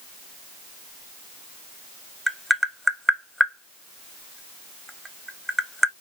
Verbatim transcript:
(no speech)